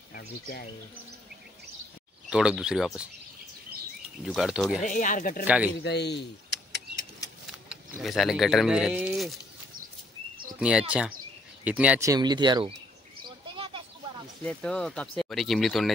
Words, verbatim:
अभी क्या है, तोड़ो दूसरी वापस, जुगाड़ तो हो गया। अरे यार गटर क्या में गिर गई, ये साले गटर में गिरे। इतनी अच्छा इतनी अच्छी इमली थी यार वो, इसलिए तो कब से बड़ी इमली तोड़ने